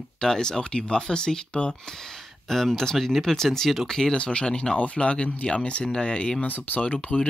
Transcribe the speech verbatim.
da ist auch die Waffe sichtbar. Ähm, dass man die Nippel zensiert, okay, das ist wahrscheinlich eine Auflage. Die Amis sind da ja eh immer so Pseudobrüder.